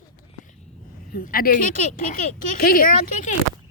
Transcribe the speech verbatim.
I dare you. Kick it, kick it, kick, kick it, girl, kick it.